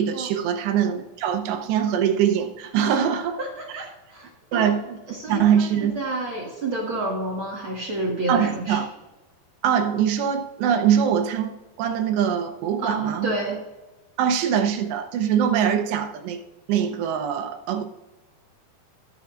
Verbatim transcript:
地去和他的照照片合了一个影。对，呃，所以他是是在斯德哥尔摩吗？还是别的啊，是的。城市？啊，你说那你说我参观的那个博物馆啊，吗？对。啊，是的，是的，就是诺贝尔奖的那那个呃